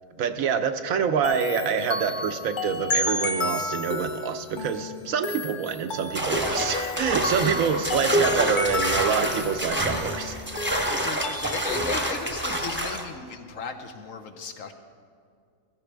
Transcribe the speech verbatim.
But yeah, that's kind of why I have that perspective of everyone lost and no one lost, because some people won and some people lost. Some people's lives got better and a lot of people's lives got worse. This maybe in practice more of a discussion